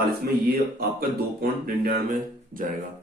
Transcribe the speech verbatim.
इसमें ये आपका दो पॉइंट निन्यानवे जाएगा।